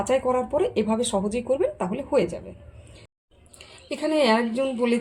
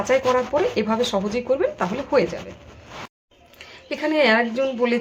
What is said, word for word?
যাচাই করার পরে এভাবে সহজেই করবেন, তাহলে হয়ে যাবে। এখানে একজন বলে